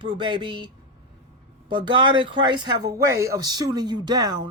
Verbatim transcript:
brew, baby. But God and Christ have a way of shooting you down